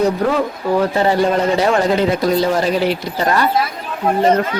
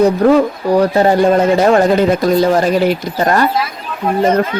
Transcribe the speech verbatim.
ಒಬ್ರು ಹೋತಾರ ಅಲ್ಲೇ ಒಳಗಡೆ ಒಳಗಡೆ ಇರಕಲಿಲ್ಲ ಹೊರಗಡೆ ಇಟ್ಟಿರ್ತಾರ. ಇಲ್ಲಾಂದ್ರೆ